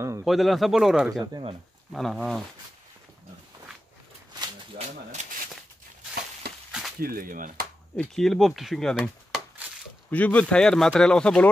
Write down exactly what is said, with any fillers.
Faydalansa bo'laverar ekan. Mana. Mana, ha. Yana mana. ikki yillik mana. ikki yil bo'pti shunga deng. Uje bu tayyor material olsa bo'laveradi.